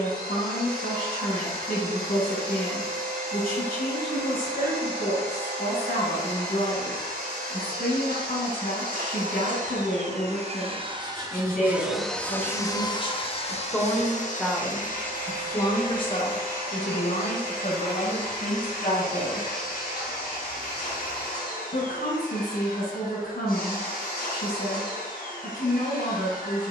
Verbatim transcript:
Fine fresh turnip didn't be close at hand, which she changed into a spirited horse, all saddled and bridled. And springing up on its back, she galloped away over her, and there, as she reached a thorny valley, flung herself into the arms of her beloved Prince Drago. Your constancy has overcome me, she said. I can no longer oppose